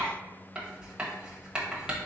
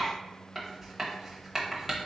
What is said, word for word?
(no speech)